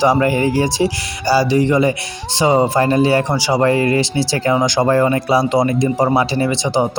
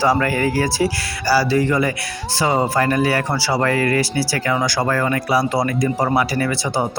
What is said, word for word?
তো আমরা হেরে গিয়েছি দুই গোলে। সো ফাইনালি এখন সবাই রেস্ট নিচ্ছে, কেননা সবাই অনেক ক্লান্ত, অনেক দিন পর মাঠে নেমেছে। তো